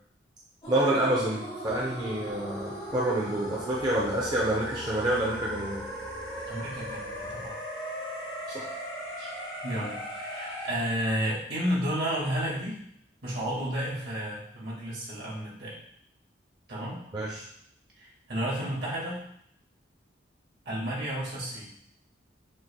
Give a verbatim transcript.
نهر الامازون في انهي آه، قاره من دول؟ افريقيا ولا اسيا ولا امريكا الشماليه ولا امريكا الجنوبيه؟ أمريكا الجنوبية. صح. يلا. آه، إيه من الدول اللي أنا هقولها لك دي مش عضو دائم في في مجلس الأمن الدائم؟ تمام؟ ماشي. الولايات المتحدة، ألمانيا، روسيا، الصين.